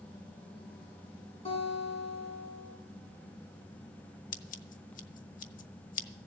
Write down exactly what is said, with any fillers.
(no speech)